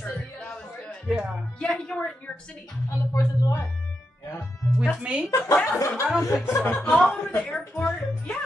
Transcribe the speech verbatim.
City. That was good. Yeah. Yeah, you were in New York City on the fourth of July. Yeah. With me? Yes. I don't think so. All over the airport. Yeah.